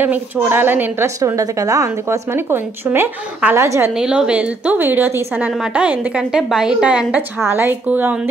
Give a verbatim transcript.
మీకు చూడాలని ఇంట్రెస్ట్ ఉండదు కదా, అందుకోసమని కొంచెమే అలా జర్నీలో వెళ్తూ వీడియో తీసాను అనమాట. ఎందుకంటే బయట ఎండ చాలా ఎక్కువగా ఉంది.